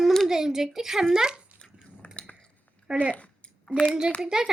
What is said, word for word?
bunu deneyecektik. Hem de hani deneyecektik derken